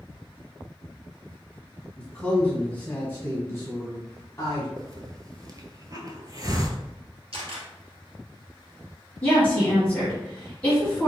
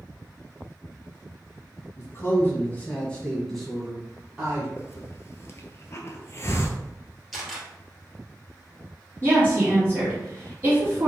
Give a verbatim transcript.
causing a sad state of disorder either. Yes, he answered. If a